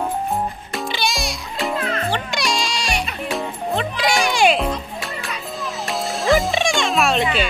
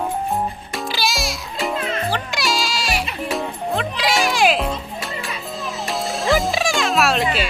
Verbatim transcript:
அவளுக்கு